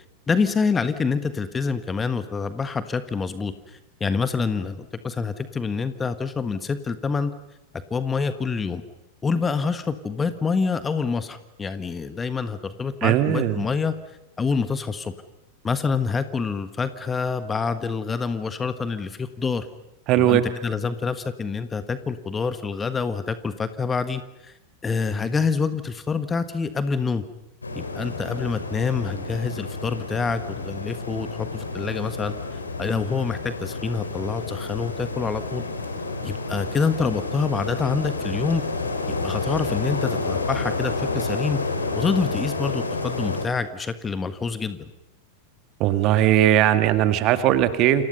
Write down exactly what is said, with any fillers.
ده بيسهّل عليك إن أنت تلتزم كمان وتتبعها بشكل مضبوط، يعني مثلًا أنا قُلت لك مثلًا هتكتب إن أنت هتشرب من ستة لتمن أكواب مَيّة كل يوم، قُل بقى هاشرب كوباية مَيّة أول ما أصحى، يعني دايمًا هترتبط معاك كوباية آه، المَيّة أول ما تصحى الصبح، مثلًا هاكل فاكهة بعد الغدا مباشرةً اللي فيه خضار، حلو يبقى أنت جدًا. كده لزمت نَفْسك إن أنت هتاكل خضار في الغدا وهتاكل فاكهة بعديه. آآ هاجهّز وجبة الفطار بتاعتي قبل النوم، يبقى أنت قبل ما تنام هتجهّز الفطار بتاعك وتغلّفه وتحطّه في التلاجة مثلًا، لو هو محتاج تسخين هتطلّعه تسخّنه وتاكل على طول، يبقى كده أنت ربطتها بعادات عندك في اليوم، يبقى هتعرف إن أنت تتبعها كده بشكل سليم، وتقدر تقيس برضه التقدُّم بتاعك بشكل ملحوظ جدًا. والله يعني أنا مش عارف أقول لك إيه.